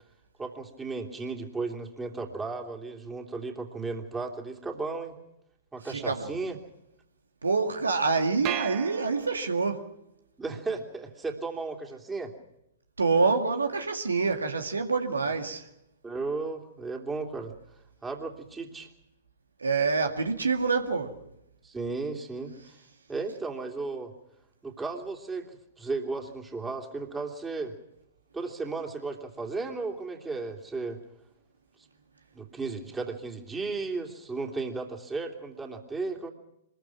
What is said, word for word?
Coloca umas pimentinhas depois, umas pimenta brava ali junto ali pra comer no prato ali, fica bom, hein? Uma Fica bom. cachaçinha. Porra, aí, aí, aí fechou. Você toma uma cachaçinha? Toma uma cachaçinha. Cachaçinha é boa demais. Eu, é bom, cara. Abre o apetite. É aperitivo, né, pô? Sim, sim. É, então, mas o, no caso você, você gosta de um churrasco, e no caso você, toda semana você gosta de estar fazendo, ou como é que é? Você, do quinze de cada quinze dias, não tem data certa, quando dá na teia?